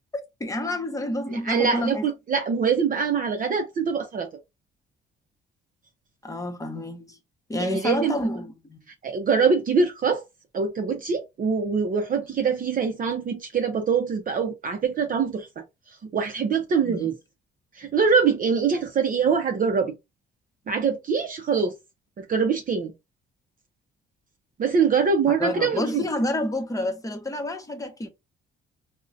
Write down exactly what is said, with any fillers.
يعني أنا أعمل صينية بطاطس لأ بالطبق لأ والّا ناكل لأ ما هو لازم بقى مع الغدا لازم طبق سلطة. آه فاهماكِ، يعني يعني سلطة لازم و آآ جرّبي تجيبي الخس أو الكابوتشي و و وحطّي كده فيه زي ساندويتش كده بطاطس بقى وعلى فكرة طعمه تحفة، وهتحبيه أكتر من إمم. الرز. جرّبي، يعني أنتِ هتخسري إيه؟ هو هتجرّبي، ما عجبكيش خلاص ما تجرّبيش تاني. بس نجرّب مرّة كده هاجرّب، بُصّي ونشوف. هاجرّب بُكرة، بس لو طلع وِحِش هاجي أكلمِك.